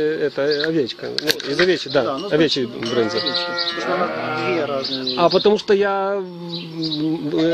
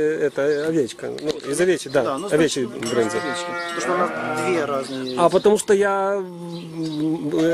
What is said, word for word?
Это овечка, ну, из овечьей, да, да ну, овечьей брынзы. Потому что она две разные. А потому что я